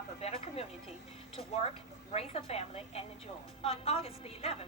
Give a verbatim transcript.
a better community to work, raise a family, and enjoy. On August the eleventh,